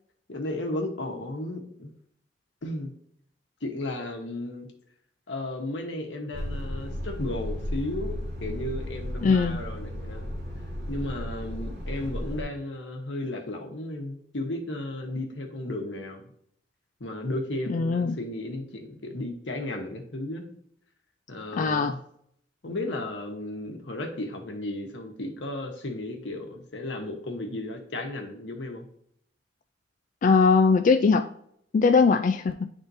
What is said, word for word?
Dạo này em vẫn ổn. Chuyện là ờ, mấy nay em đang ờ, struggle một xíu, kiểu như em năm Ừ. ba rồi nè, nhưng mà em vẫn đang ờ, hơi lạc lõng, em chưa biết ờ, đi theo con đường nào, mà đôi khi em cũng đang Ừ. suy nghĩ đến chuyện kiểu đi trái ngành các thứ á. Ờ, À. Không biết là ừm, hồi đó chị học ngành gì, xong chị có suy nghĩ kiểu sẽ làm một công việc gì đó trái ngành giống em không? Ờ, hồi trước chị học kinh tế đối ngoại.